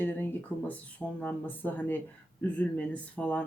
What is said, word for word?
şeylerin yıkılması, sonlanması, hani üzülmeniz falan